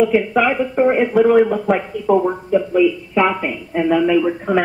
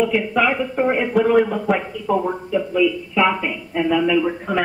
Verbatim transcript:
look inside the store, it literally looked like people were simply shopping, and then they would come out.